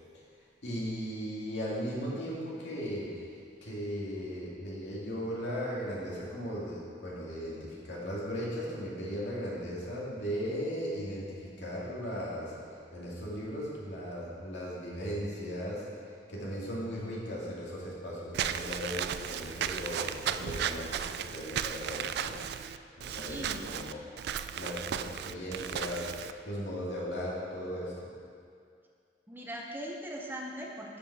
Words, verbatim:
Y al mismo tiempo que, que veía yo la grandeza como, de, bueno, de identificar las brechas, también veía la grandeza de identificar las, en estos libros, las, las vivencias, que también son muy ricas en esos espacios. Los modos de hablar, todo eso. Mira, qué interesante, porque